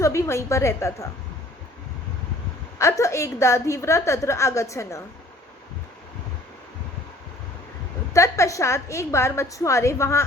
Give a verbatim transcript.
सभी वहीं पर रहता था। अथ एकदा धीव्रा तत्र आगच्छन्। तत्पश्चात एक बार मछुआरे वहां